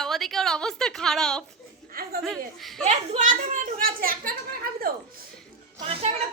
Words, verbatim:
আমাদেরকে ওর অবস্থা খারাপ।